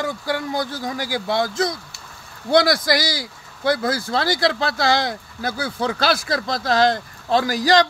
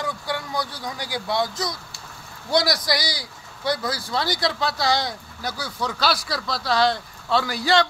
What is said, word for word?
उपकरण मौजूद होने के बावजूद वो न सही कोई भविष्यवाणी कर पाता है, न कोई फोरकास्ट कर पाता है, और न यह